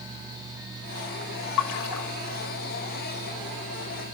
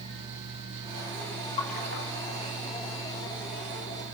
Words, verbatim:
(no speech)